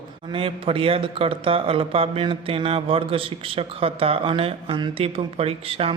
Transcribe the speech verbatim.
અને ફરિયાદ કરતા અલ્પાબેન તેના વર્ગ શિક્ષક હતા અને અંતિમ પરીક્ષામાં